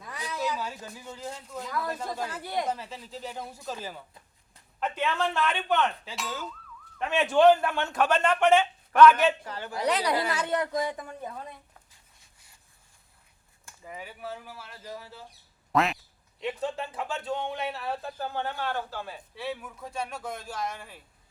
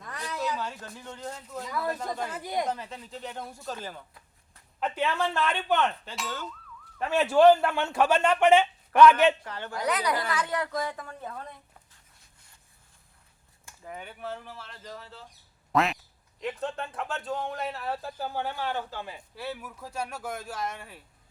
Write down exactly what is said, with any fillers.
કોઈ મારી ઘરની દોડીઓ છે તું મગજ ના લગાડી તમે ત્યાં નીચે બેઠા હું શું કરું એમાં આ ત્યાં મન માર્યું પણ તે જોયું તમે જોયું ને મને ખબર ના પડે વાગે અલે નહીં મારી યાર કોઈ તમને બેહો ને ડાયરેક્ટ મારું ના મારે જવા તો એક તો તને ખબર જો હું લઈને આવ્યો તો મને મારો તમે એ મૂર્ખો ચારનો ગયો જો આયો નહીં